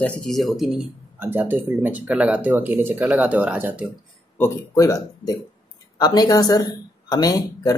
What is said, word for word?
ऐसी चीज़ें होती नहीं है। आप जाते हो फील्ड में, चक्कर लगाते हो, अकेले चक्कर लगाते हो और आ जाते हो। ओके, कोई बात। देखो आपने कहा सर हमें कर